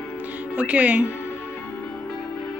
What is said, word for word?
Okay.